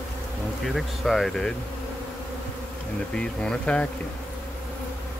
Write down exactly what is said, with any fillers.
Don't get excited and the bees won't attack you.